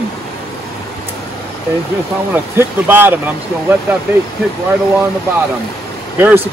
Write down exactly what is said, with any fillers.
And just, I'm going to pick the bottom, and I'm just going to let that bait pick right along the bottom. Very